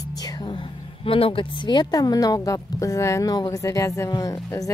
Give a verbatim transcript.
много цвета, много новых завязываний.